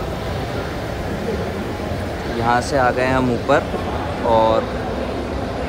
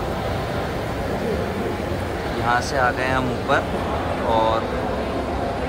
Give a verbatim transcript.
यहाँ से आ गए हम ऊपर और